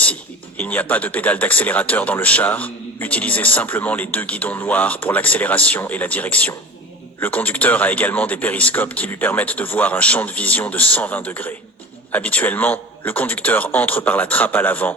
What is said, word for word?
Si il n'y a pas de pédale d'accélérateur dans le char, utilisez simplement les deux guidons noirs pour l'accélération et la direction. Le conducteur a également des périscopes qui lui permettent de voir un champ de vision de cent vingt degrés. Habituellement, le conducteur entre par la trappe à l'avant